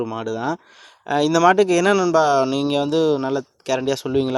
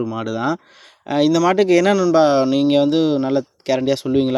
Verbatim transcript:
மாடு தான். இந்த மாட்டுக்கு என்ன நண்பா நீங்கள் வந்து நல்ல கேரண்டியாக சொல்லுவீங்களா?